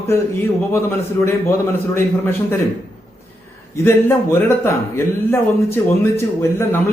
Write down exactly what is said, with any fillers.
നമുക്ക് ഈ ഉപബോധ മനസ്സിലൂടെയും ബോധ മനസ്സിലൂടെയും ഇൻഫർമേഷൻ തരും. ഇതെല്ലാം ഒരിടത്താണ്, എല്ലാം ഒന്നിച്ച് ഒന്നിച്ച് എല്ലാം നമ്മൾ